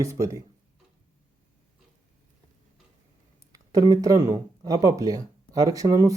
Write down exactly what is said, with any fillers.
वीस पदे. तर मित्रांनो, आपापल्या आरक्षणानुसार